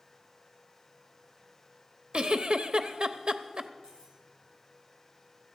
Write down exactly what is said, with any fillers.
(no speech)